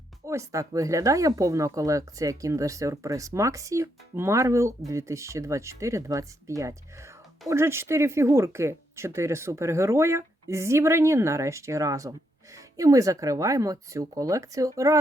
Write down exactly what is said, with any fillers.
Ось так виглядає повна колекція Kinder Surprise Maxi Marvel дві тисячі двадцять чотири двадцять п'ять. Отже, чотири фігурки, чотири супергероя зібрані нарешті разом. І ми закриваємо цю колекцію разом.